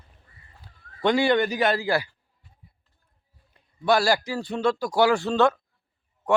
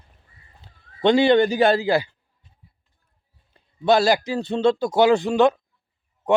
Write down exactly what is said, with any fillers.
কোন দিকে যাবে? এদিকে এদিকে বা ল্যাকটিন সুন্দর তো, কলও সুন্দর।